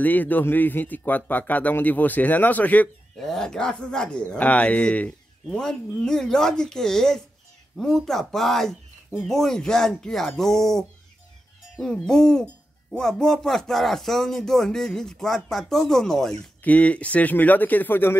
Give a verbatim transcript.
Feliz dois mil e vinte e quatro para cada um de vocês, não é não, seu Chico? É, graças a Deus. Aí. Um ano melhor do que esse, muita paz, um bom inverno criador, um bom, uma boa prosperação em dois mil e vinte e quatro para todos nós. Que seja melhor do que ele foi em dois mil e vinte e quatro.